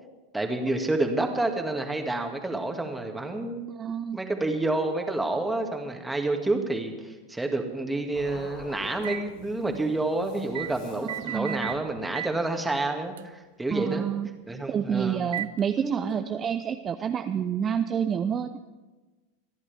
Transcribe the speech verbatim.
Tại vì ngày xưa đường đất á, cho nên là hay đào mấy cái lỗ xong rồi bắn À. mấy cái bi vô mấy cái lỗ á, xong rồi ai vô trước thì sẽ được đi ờ, nã mấy đứa mà chưa vô á, ví dụ cái gần lỗ lỗ nào á mình nã cho nó ra xa đó. Kiểu vậy đó. À. Rồi xong Thường thì ờ, ờ, mấy cái trò ở chỗ em sẽ kiểu các bạn nam chơi nhiều hơn.